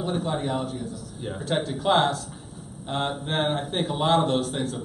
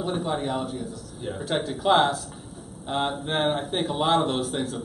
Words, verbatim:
Political ideology as a yeah. protected class, uh, then I think a lot of those things have